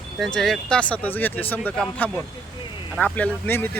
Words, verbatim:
त्यांच्या एक तासातच घेतले समजा काम थांबवून आणि आपल्याला नेहमी ती